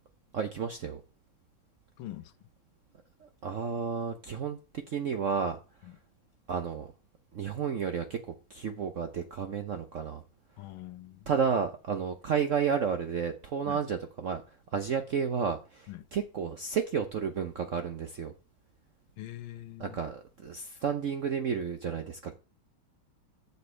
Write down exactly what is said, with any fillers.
あ、行きましたよ。そうなんですか？あー、基本的には、あの、日本よりは結構規模がでかめなのかな。ああただ、あの、海外あるあるで、東ー、はい、南アジアとか、まあ、アジア系は、はい。結構席を取る文化があるんですよ。えー、なんか、スタンディングで見るじゃないですか。